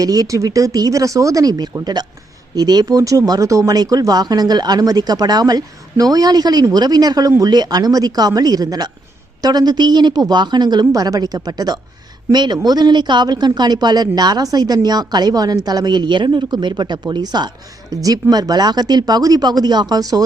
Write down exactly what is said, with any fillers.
வெளியேற்றிவிட்டு தீவிர சோதனை மேற்கொண்டனர். இதேபோன்று மருத்துவமனைக்குள் வாகனங்கள் அனுமதிக்கப்படாமல் நோயாளிகளின் உறவினர்களும் உள்ளே அனுமதிக்காமல் இருந்தனர். தொடர்ந்து தீயணைப்பு வாகனங்களும் வரவழைக்கப்பட்டது. மேலும் முதுநிலை காவல் கண்காணிப்பாளர் நாரா சைதன்யா கலைவாணன் தலைமையில் இருநூறுக்கும் மேற்பட்ட போலீசார் ஜிப்மர் வளாகத்தில் பகுதி பகுதியாக சோதனை